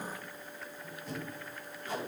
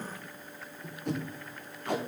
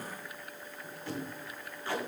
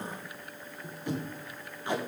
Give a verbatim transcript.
(no speech)